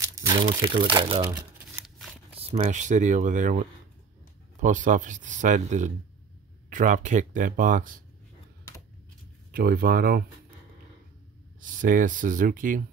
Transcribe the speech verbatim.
And then we'll take a look at uh, Smash City over there. What post office decided to drop kick that box. Joey Votto, Seiya Suzuki.